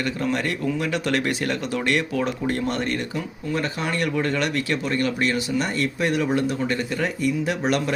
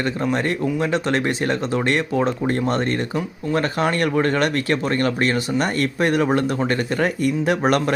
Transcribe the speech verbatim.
இருக்கிற மாதிரி உங்கள்கிட்ட தொலைபேசி இலக்கத்தோடையே போடக்கூடிய மாதிரி இருக்கும். உங்களோட காணிகள் வீடுகளை விற்க போகிறீங்க அப்படின்னு சொன்னால் இப்போ இதில் விழுந்து கொண்டிருக்கிற இந்த விளம்பர